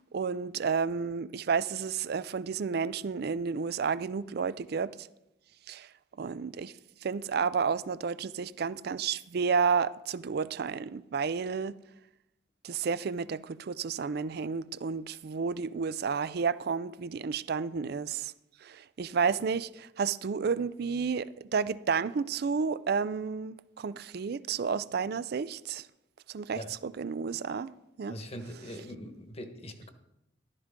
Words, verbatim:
Und ähm, ich weiß, dass es äh, von diesen Menschen in den U S A genug Leute gibt. Und ich finde es aber aus einer deutschen Sicht ganz, ganz schwer zu beurteilen, weil das sehr viel mit der Kultur zusammenhängt und wo die U S A herkommt, wie die entstanden ist. Ich weiß nicht, hast du irgendwie da Gedanken zu, ähm, konkret, so aus deiner Sicht, zum Rechtsruck ja. in den U S A? Ja. Also ich finde, ich